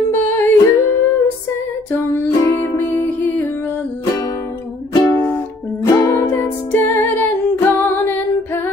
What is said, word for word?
But you said don't leave me here alone when all that's dead and gone and past.